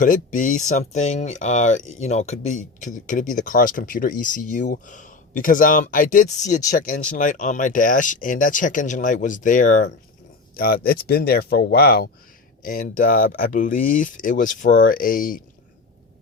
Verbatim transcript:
Could it be something, uh, you know, could be, could, could it be the car's computer E C U? Because um, I did see a check engine light on my dash, and that check engine light was there. Uh, it's been there for a while. And uh, I believe it was for a